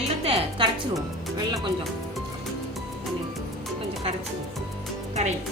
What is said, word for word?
வெள்ளத்தை கரைச்சிருவோம். வெள்ளம் கொஞ்சம் கொஞ்சம் கரைச்சிருவோம். கரை